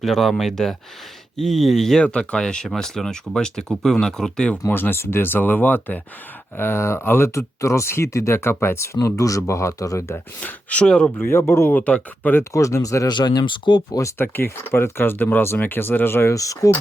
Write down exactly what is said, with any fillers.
шплерами йде. І є така я ще масльоночку, бачите, купив, накрутив, можна сюди заливати. Але тут розхід іде капець, ну дуже багато йде. Що я роблю? Я беру отак перед кожним заряджанням скоб, ось таких перед кожним разом, як я заряджаю скоб,